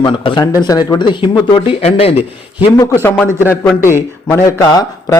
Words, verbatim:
మనకు సెంటెన్స్ అనేటువంటిది హిమ్ తోటి ఎండ్ అయింది. హిమ్కు సంబంధించినటువంటి మన యొక్క